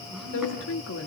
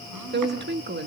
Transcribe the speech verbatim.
There was a twinkle in